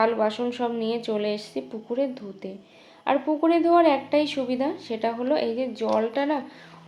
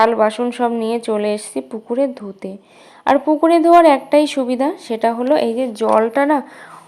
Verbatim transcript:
থাল বাসন সব নিয়ে চলে এসেছি পুকুরে ধুতে। আর পুকুরে ধোয়ার একটাই সুবিধা, সেটা হলো এই যে জলটা না